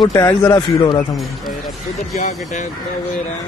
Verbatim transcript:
वो टैग जरा फील हो रहा था मुझे। उधर जाके टैग